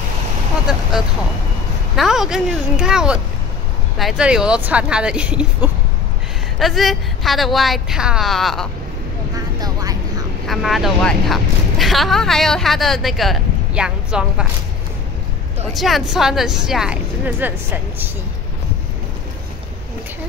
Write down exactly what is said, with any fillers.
我的额头。然后我跟你你看我来这里，我都穿他的衣服，这是他的外套，我妈的外套，他妈的外套，然后还有他的那个洋装吧，我居然穿得下，哎，真的是很神奇。你看。